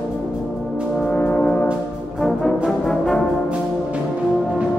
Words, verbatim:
(no speech)